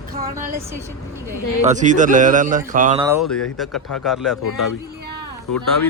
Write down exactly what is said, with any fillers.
ਖਾਣ ਵਾਲੇ ਸਟੇਸ਼ਨ ਤੇ ਨਹੀਂ ਗਏ ਅਸੀਂ ਤਾਂ ਲੈ ਲੈਣਾ ਖਾਣ ਵਾਲਾ ਹੋ ਗਿਆ ਅਸੀਂ ਤਾਂ ਇਕੱਠਾ ਕਰ ਲਿਆ ਤੁਹਾਡਾ ਵੀ ਤੁਹਾਡਾ ਵੀ